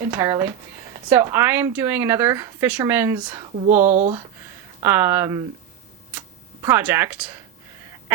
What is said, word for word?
entirely. So I am doing another Fisherman's Wool um, project.